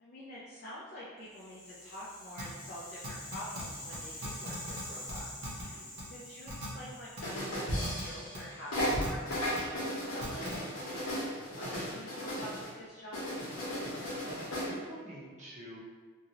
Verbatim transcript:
I mean, it sounds like people need to talk more and solve different problems when they do work with robots. Could you explain what benefits skills or how it works um, about this job? You don't need to